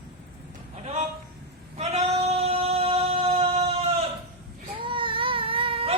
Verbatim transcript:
Anak! Anak!